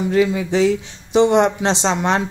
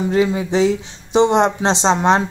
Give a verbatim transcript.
कमरे में गई तो वह अपना सामान